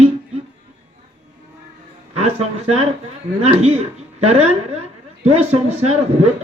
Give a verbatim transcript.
हा संसार नाही, कारण तो संसार होत